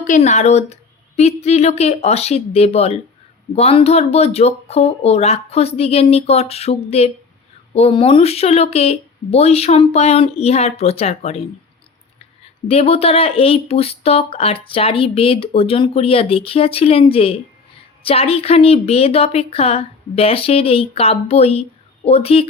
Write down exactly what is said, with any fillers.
লোকে নারদ, পিতৃলোকে অসিত দেবল, গন্ধর্ব যক্ষ ও রাক্ষসদিগের নিকট সুখদেব ও মনুষ্যলোকে বৈশম্পায়ন ইহার প্রচার করেন। দেবতারা এই পুস্তক আর চারি বেদ ওজন করিয়া দেখিয়াছিলেন যে চারিখানি বেদ অপেক্ষা ব্যাসের এই কাব্যই অধিক